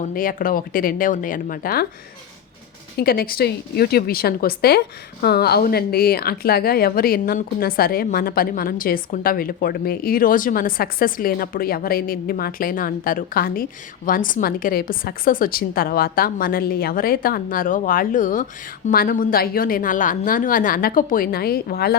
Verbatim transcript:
ఉన్నాయి, అక్కడ ఒకటి రెండే ఉన్నాయి అనమాట. ఇంకా నెక్స్ట్ యూట్యూబ్ విషయానికి వస్తే అవునండి, అట్లాగా ఎవరు ఎన్ననుకున్నా సరే మన పని మనం చేసుకుంటా వెళ్ళిపోవడమే. ఈరోజు మన సక్సెస్ లేనప్పుడు ఎవరైనా ఎన్ని మాటలైనా అంటారు, కానీ వన్స్ మనకి రేపు సక్సెస్ వచ్చిన తర్వాత మనల్ని ఎవరైతే అన్నారో వాళ్ళు మన ముందు అయ్యో నేను అలా అన్నాను అని అనకపోయినా వాళ్ళ